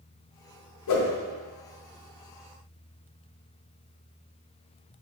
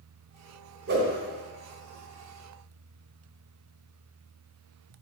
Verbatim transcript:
(no speech)